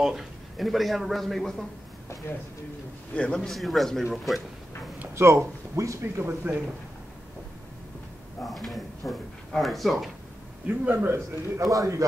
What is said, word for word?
Anybody have a resume with them? Yes. Yeah, let me see your resume real quick. So we speak of a thing. Oh man, perfect. All right, so you remember a lot of you guys.